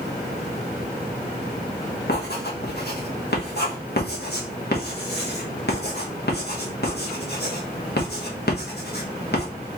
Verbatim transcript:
(no speech)